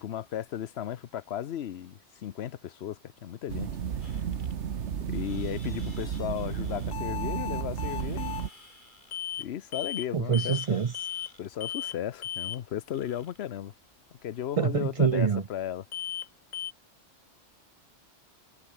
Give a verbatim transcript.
uma festa desse tamanho foi pra quase cinquenta pessoas, cara, tinha muita gente. E aí pedi pro pessoal ajudar com a cerveja, levar a cerveja. E só alegria. Foi, foi sucesso. Foi só sucesso, é uma festa legal pra caramba. Qualquer dia eu vou fazer outra dessa pra ela.